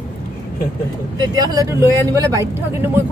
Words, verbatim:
তেতিয়াহলে তো লৈ আনিবলে বাধ্য কিন্তু মই